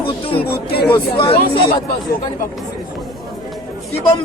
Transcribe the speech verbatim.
Kutungu tungo swali.